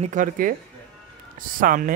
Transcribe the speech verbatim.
निखर के सामने